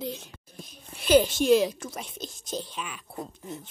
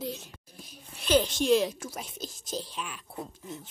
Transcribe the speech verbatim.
Hehe, tu vai festejar comigo.